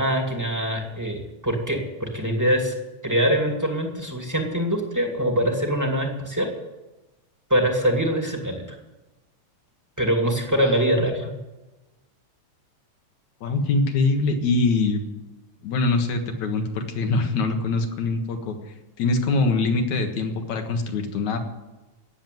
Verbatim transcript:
máquina. Eh, ¿por qué? Porque la idea es crear eventualmente suficiente industria como para hacer una nave espacial para salir de ese planeta. Pero como si fuera la vida real. Wow, qué increíble. Y bueno, no sé, te pregunto porque no, no lo conozco ni un poco. ¿Tienes como un límite de tiempo para construir tu nave?